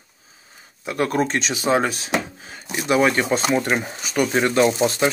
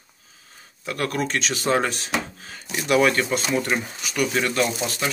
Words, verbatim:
так как руки чесались. И давайте посмотрим, что передал поставщик.